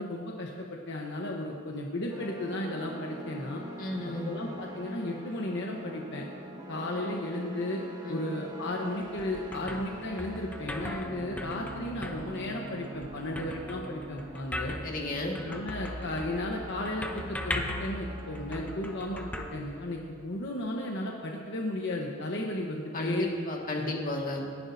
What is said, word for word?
ரொம்ப கஷ்டப்பட்டேன். அதனால ஒரு கொஞ்சம் விடுப்பெடுத்து தான் இதெல்லாம் படிச்சேன்னா, ம். அப்போலாம் பார்த்தீங்கன்னா எட்டு மணி நேரம் படிப்பேன். காலையில எழுந்து ம். ஒரு ஆறு மணிக்கு ஆறு மணிக்கு தான் எழுந்திருப்பேன். ஏன்னா வந்து ராத்திரி நான் ரொம்ப நேரம் படிப்பேன். பன்னெண்டு வரைக்கும்லாம் படிப்பேன் உட்காந்து. சரிங்க. அதனால க என்னால காலையில தூக்கத்த விட்டுட்டேன்னு வச்சுக்கோங்களேன், தூங்காம விட்டுட்டேன்னா, அன்னைக்கு முழு நாளும் என்னால படிக்கவே முடியாது. தலைவலி வந்துட்டே கண்டிப்பா, கண்டிப்பாங்க.